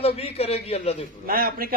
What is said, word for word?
भी करेगी अल्लाह दे। मैं अपने